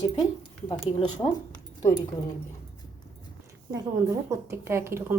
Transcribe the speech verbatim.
চেপে বাকিগুলো সব তৈরি করে নেবে। দেখো বন্ধুরা, প্রত্যেকটা একই রকম